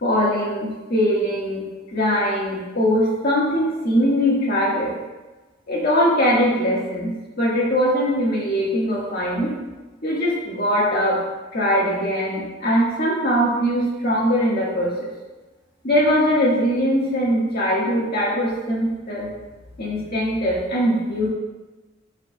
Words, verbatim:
falling, failing, crying, or something seemingly tragic. It all carried lessons, but it wasn't humiliating or final. You just got up, tried again, and somehow grew stronger in the process. There was a resilience in childhood that was simple, instinctive, and beautiful.